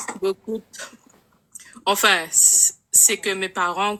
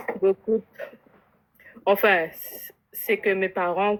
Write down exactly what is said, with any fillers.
beaucoup. Enfin, c'est que mes parents